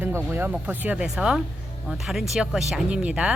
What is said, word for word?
거고요. 목포 수협에서 어, 다른 지역 것이 아닙니다.